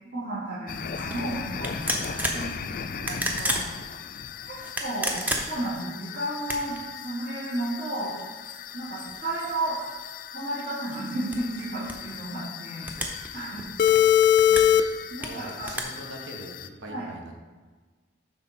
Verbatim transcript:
ご飯食べて結構結構な時間を潰れるのと、なんか機械の回り方が全然違うっていうのがあって、なんか仕事だけでいっぱいいっぱいになる。